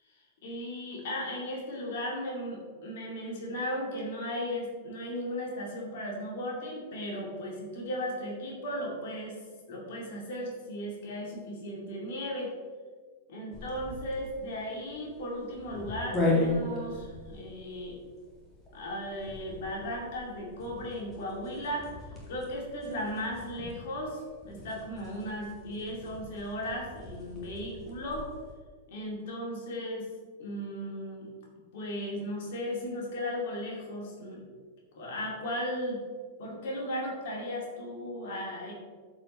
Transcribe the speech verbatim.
Y, ah, en este lugar me me mencionaron que no hay es no hay ninguna estación para snowboarding, pero, pues, si tú llevas tu equipo, lo puedes lo puedes hacer si es que hay suficiente nieve. Entonces, de ahí, por último lugar, Right. tenemos, eh, ah, eh, Barracas de Cobre en Coahuila. Creo que esta es la más lejos, está como a unas diez, once horas en vehículo. Entonces, mm, pues, no sé si nos queda algo lejos, mm, ¿a cuál por qué lugar optarías tú a